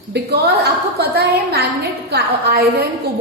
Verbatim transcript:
because आपको पता है मैग्नेट आयरन